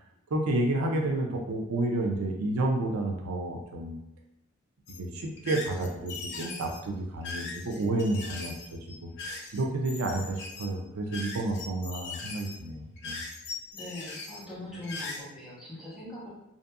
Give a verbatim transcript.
그렇게 얘기를 하게 되면 더 오 오히려 인제 이전보다는 더 좀 이게 쉽게 받아들여지고 납득이 가능해지고 오해는 전혀 없어지고 이렇게 되지 않을까 싶어요. 그래서 '이건 어떤가.' 생각이 드네요. 네. 네. 아 너무 좋은 방법이에요. 진짜 생각을